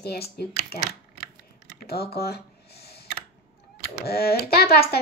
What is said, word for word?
ties tykkää. Mutta ok. Yritetään päästä